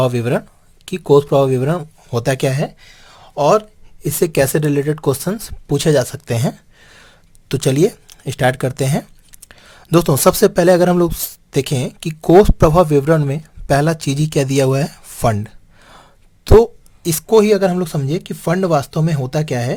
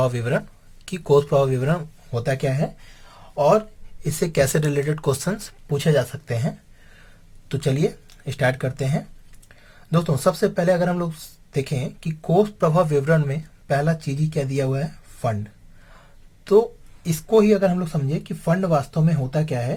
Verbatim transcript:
विवरण कि कोर्स प्रवाह विवरण होता क्या है और इससे कैसे रिलेटेड क्वेश्चंस पूछे जा सकते हैं। तो चलिए स्टार्ट करते हैं। दोस्तों सबसे पहले अगर हम लोग देखें कि कोर्स प्रवाह विवरण में पहला चीज ही क्या दिया हुआ है, फंड। तो इसको ही अगर हम लोग समझे कि फंड वास्तव में होता क्या है,